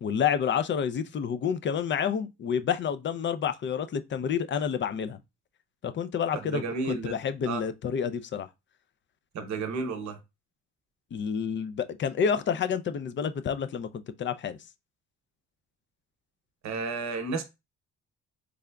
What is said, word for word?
واللاعب العشرة يزيد في الهجوم كمان معاهم، ويبقى احنا قدامنا اربع خيارات للتمرير انا اللي بعملها. فكنت بلعب طب ده كده، جميل كنت ده بحب اه الطريقه دي بصراحه. طب ده جميل والله. ال- كان ايه اخطر حاجه انت بالنسبه لك بتقابلك لما كنت بتلعب حارس؟ آه الناس